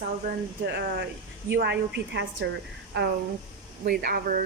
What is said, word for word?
thousand uh, U I U P tester uh, with our